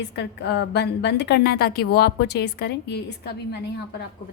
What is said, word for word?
कर बंद बंद करना है ताकि वो आपको चेज़ करें। ये इसका भी मैंने यहाँ पर आपको